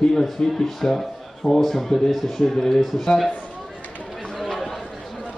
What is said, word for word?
Ivan Cvitić sa osam pedeset šest devedeset šest.